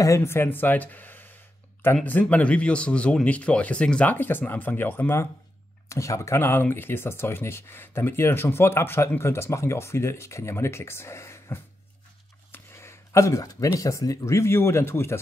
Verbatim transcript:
Superheldenfans seid, dann sind meine Reviews sowieso nicht für euch. Deswegen sage ich das am Anfang ja auch immer. Ich habe keine Ahnung, ich lese das Zeug nicht, damit ihr dann schon sofort abschalten könnt. Das machen ja auch viele. Ich kenne ja meine Klicks. Also wie gesagt, wenn ich das review, dann tue ich das